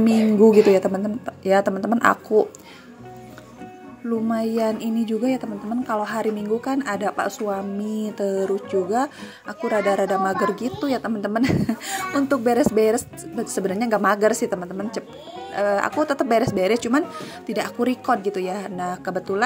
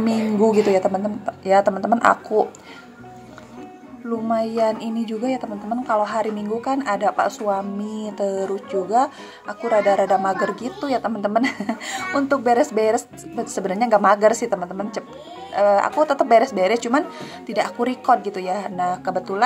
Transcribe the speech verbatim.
minggu gitu ya teman-teman. Ya teman-teman, aku lumayan ini juga ya teman-teman, kalau hari Minggu kan ada Pak suami, terus juga aku rada-rada mager gitu ya teman-teman. Untuk beres-beres sebenarnya nggak mager sih teman-teman, uh, aku tetap beres-beres cuman tidak aku record gitu ya. Nah kebetulan